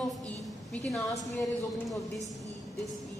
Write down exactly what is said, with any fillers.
of E, we can ask where is opening of this E, this E,